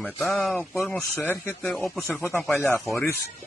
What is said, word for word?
Μετά ο κόσμος έρχεται όπως ερχόταν παλιά, χωρίς